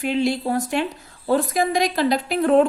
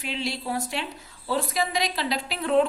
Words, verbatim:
field ली constant और उसके अंदर एक कंडक्टिंग रोड